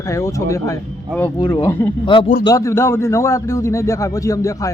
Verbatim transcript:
દેખાય ઓછો દેખાય હવે પૂરું હવે પૂરું દસ દસ બધી નવરાત્રી સુધી નહીં દેખાય પછી આમ દેખાય